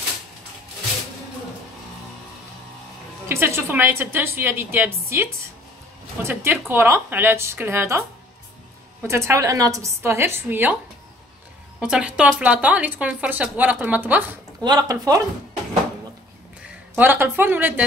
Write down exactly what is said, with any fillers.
كيف تشوفوا معايا تدهن شويه ليديها بالزيت وتدير كره على هذا الشكل هذا وتتحاول انها تبسطها غير شويه وتنحطوها في لاطا اللي تكون مفرشه بورق المطبخ ورق الفرن ورق الفرن ولا